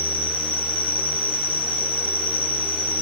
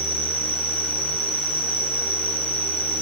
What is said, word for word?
(no speech)